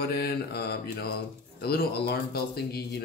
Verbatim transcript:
in, um, you know, the little alarm bell thingy, you know.